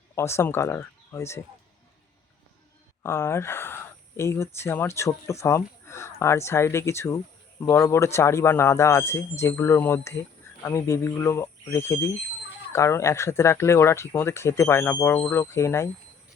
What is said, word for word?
Awesome colour হয়েছে। আর এই হচ্ছে আমার ছোট্ট ফার্ম। আর সাইডে কিছু বড় বড় চারি বা নাদা আছে, যেগুলোর মধ্যে আমি বেবিগুলো রেখে দিই, কারণ একসাথে রাখলে ওরা ঠিকমতো খেতে পায় না, বড়গুলো খেয়ে নেয়।